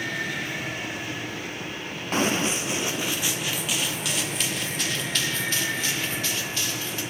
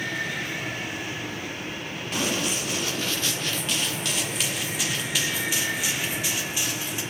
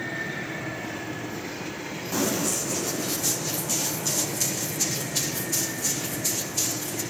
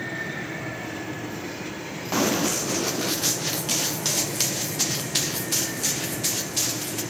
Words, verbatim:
(no speech)